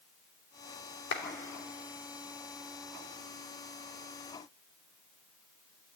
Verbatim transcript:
(no speech)